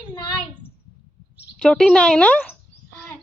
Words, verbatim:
নাই, চটি নাই না?